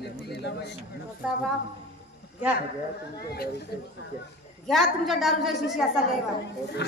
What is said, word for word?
घ्या तुमच्या दारूच्या शिशी असा